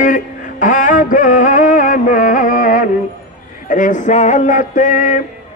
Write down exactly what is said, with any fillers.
আগমন রিসালাতে